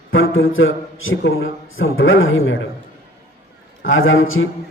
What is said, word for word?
पण तुमचं शिकवणं संपलं नाही मॅडम. आज आमची